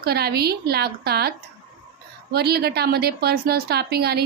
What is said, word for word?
करावी लागतात। वरील गटामध्ये पर्सनल स्टाफिंग आणि